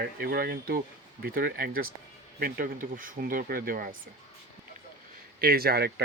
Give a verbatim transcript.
এগুলো কিন্তু ভিতরের অ্যাডজাস্টমেন্টটাও কিন্তু খুব সুন্দর করে দেওয়া আছে। এই যে আরেকটা